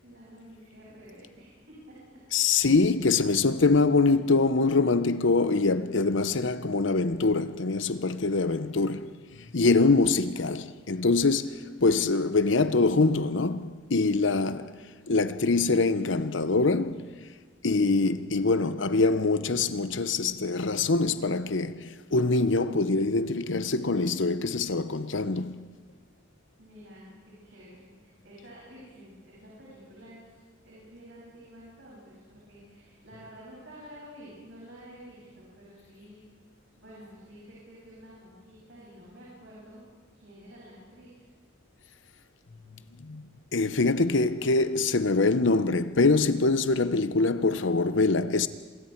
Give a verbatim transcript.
Sí, que se me hizo un tema bonito, muy romántico y, a- y además era como una aventura, tenía su parte de aventura. Y era un musical, entonces pues eh, venía todo junto, ¿no? Y la, la actriz era encantadora y, y bueno, había muchas, muchas este, razones para que un niño pudiera identificarse con la historia que se estaba contando. Eh, fíjate que, que se me va el nombre, pero si puedes ver la película, por favor, vela. Es